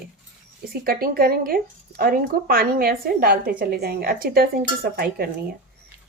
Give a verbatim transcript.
इसकी कटिंग करेंगे और इनको पानी में ऐसे डालते चले जाएंगे। अच्छी तरह से इनकी सफाई करनी है।